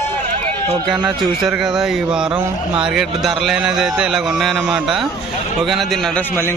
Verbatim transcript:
ఓకేనా, చూసారు కదా ఈ వారం మార్కెట్ ధరలు అనేది అయితే ఇలాగ ఉన్నాయన్నమాట. ఓకేనా, దీని అడ్రస్ మళ్ళీ